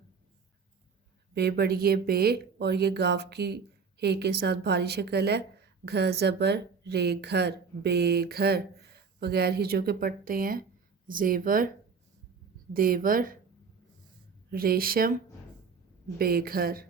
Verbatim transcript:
बे पढ़िए बे और ये गाफ की हे के साथ भारी शक्ल है। घ ज़बर रे घर बेघर। बगैर हिजों के पढ़ते हैं जेवर देवर रेशम बेघर।